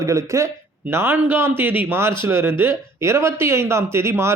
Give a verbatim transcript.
அவர்களுக்கு நான்காம் தேதி மார்ச்ல இருந்து இருபத்தி ஐந்தாம் தேதி மார்ச்